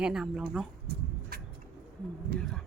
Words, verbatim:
แนะนำเราเนาะนี่ค่ะ